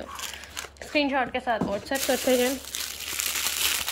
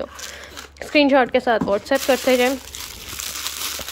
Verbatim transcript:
Screenshot के साथ WhatsApp करते जाएं।